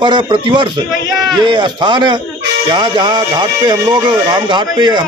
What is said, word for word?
पर प्रतिवर्ष ये स्थान यहाँ जहाँ घाट पे हम लोग राम घाट पे